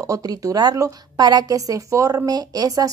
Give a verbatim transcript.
o triturarlo para que se forme esa